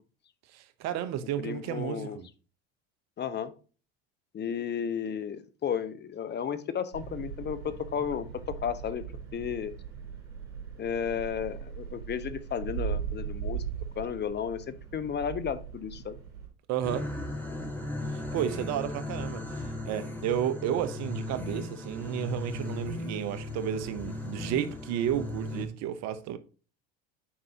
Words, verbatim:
Caramba, você tem Um um primo que é músico. primo. Aham. E, pô, é uma inspiração pra mim também pra tocar, para tocar, sabe? Porque é, eu eu vejo ele fazendo, fazendo música, tocando violão, eu sempre fico maravilhado por isso, sabe? Aham. Pô, isso é da hora pra caramba. É, eu, eu assim, de cabeça, assim, eu realmente não lembro de ninguém. Eu acho que talvez, assim, do jeito que eu curto, do jeito que eu faço,